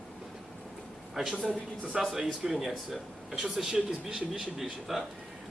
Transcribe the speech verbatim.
А якщо це не тільки це ес а ес, а і скорінекція, якщо це ще якісь більше, більше, більше, так?